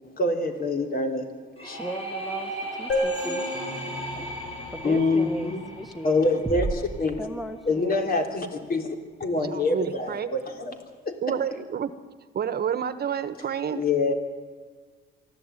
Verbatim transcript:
Go ahead, Lady Darling. Sharon belongs to two people. Oh, it's their Shanice. So you don't have teacher Tracy. You want to hear everybody. What, what am I doing? Praying? Yeah.